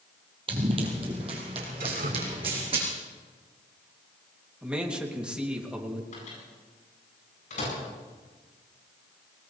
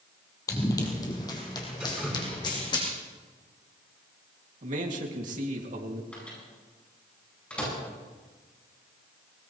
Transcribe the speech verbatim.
A man should conceive of a